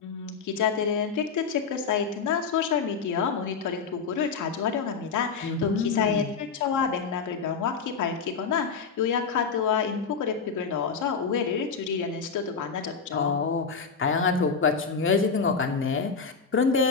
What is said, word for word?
음, 기자들은 팩트체크 사이트나 소셜미디어 모니터링 도구를 자주 활용합니다. 또 기사의 음 출처와 맥락을 명확히 밝히거나 요약 카드와 인포그래픽을 넣어서 오해를 줄이려는 시도도 많아졌죠. 어, 다양한 도구가 중요해지는 것 같네. 그런데